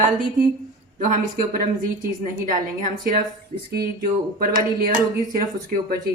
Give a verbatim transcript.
डाल दी थी, तो हम इसके ऊपर मजीद चीज़ नहीं डालेंगे। हम सिर्फ इसकी जो ऊपर वाली लेयर होगी सिर्फ उसके ऊपर चीज़